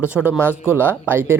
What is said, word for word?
ছোট ছোট মাছগুলা পাইপের